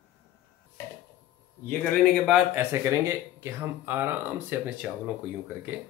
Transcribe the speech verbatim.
ये कर लेने के बाद ऐसे करेंगे कि हम आराम से अपने चावलों को यूं करके